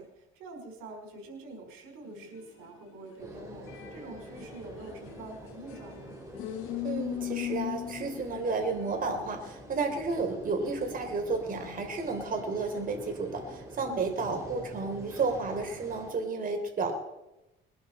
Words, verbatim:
这样子下过去，真正有湿度的诗词啊，会不会被淹没？这种趋势有没有什么样的误转？嗯，其实啊，诗句呢越来越模板化，那但真正有有艺术价值的作品啊，还是能靠独特性被记住的。像北岛、顾城、余秀华的诗呢，就因为表